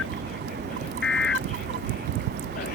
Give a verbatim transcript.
(no speech)